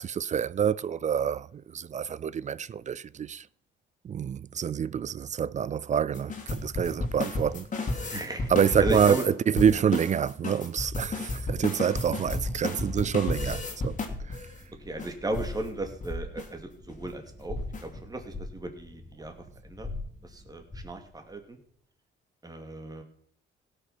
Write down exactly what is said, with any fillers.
sich das verändert oder sind einfach nur die Menschen unterschiedlich, hm, sensibel? Das ist jetzt halt 'ne andere Frage, ne? Kann das kann ich jetzt nicht beantworten. Aber ich sage Also, ich mal, äh, glaube definitiv schon länger, ne, um's den Zeitraum einzugrenzen, ist es schon länger, so. Okay, also ich glaube schon, dass, äh, also sowohl als auch, ich glaube schon, dass sich das über die die Jahre verändert, das, äh, Schnarchverhalten. Äh